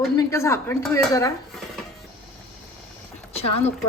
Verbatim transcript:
दोन मिनिटं झाकण ठेवूया जरा. छान उकळ